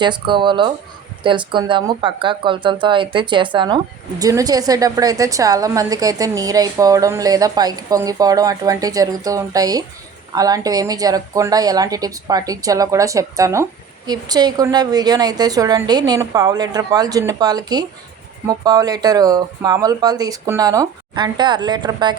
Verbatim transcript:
చేసుకోవాలో తెలుసుకుందాము. పక్కా కొలతలతో అయితే చేస్తాను. జున్ను చేసేటప్పుడు అయితే చాలామందికి అయితే నీరు అయిపోవడం లేదా పైకి పొంగిపోవడం అటువంటివి జరుగుతూ ఉంటాయి. అలాంటివి ఏమీ జరగకుండా ఎలాంటి టిప్స్ పాటించాలో కూడా చెప్తాను. స్కిప్ చేయకుండా వీడియోని అయితే చూడండి. నేను పావు లీటర్ పాలు జున్ను పాలకి ముప్పావు లీటరు మామూలు పాలు తీసుకున్నాను. అంటే అర లీటర్ ప్యాకెట్